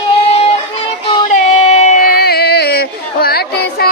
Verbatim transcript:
पुढे वाट